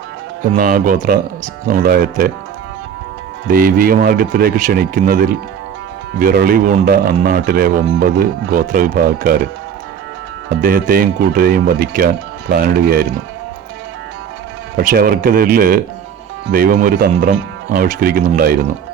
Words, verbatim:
എന്ന ഗോത്ര സമുദായത്തെ ദൈവിക മാർഗത്തിലേക്ക് ക്ഷണിക്കുന്നതിൽ വിറളി പൂണ്ട അന്നാട്ടിലെ ഒമ്പത് ഗോത്രവിഭാഗക്കാർ അദ്ദേഹത്തെയും കൂട്ടരെയും വധിക്കാൻ പ്ലാനിടുകയായിരുന്നു. പക്ഷെ അവർക്കെതിരിൽ ദൈവം ഒരു തന്ത്രം ആവിഷ്കരിക്കുന്നുണ്ടായിരുന്നു.